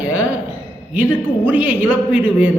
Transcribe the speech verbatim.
இதுக்கு உரிய இழப்பீடு வேணும்.